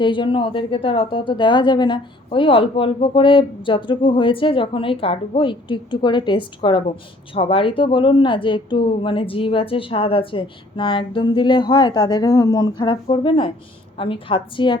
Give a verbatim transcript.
সেই জন্য ওদেরকে তো আর অত অত দেওয়া যাবে না, ওই অল্প অল্প করে যতটুকু হয়েছে যখন ওই কাটবো একটু একটু করে টেস্ট করাবো। সবারই তো বলুন না যে একটু মানে জিভ আছে, স্বাদ আছে, না একদম দিলে হয়, তাদের মন খারাপ করবে না। আমি খাচ্ছি